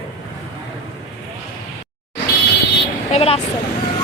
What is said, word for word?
এবার আসছে